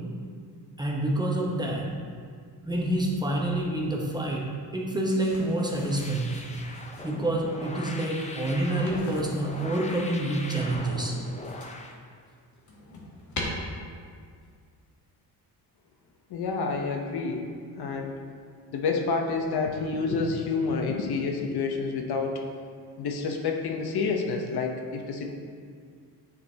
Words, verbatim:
And because of that, when he's finally win the fight, it feels like more satisfying because it is like ordinary person overcoming big challenges. Yeah, I agree. And the best part is that he uses humor in serious situations without disrespecting the seriousness. Like if the sit-